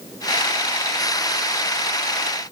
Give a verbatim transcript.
(no speech)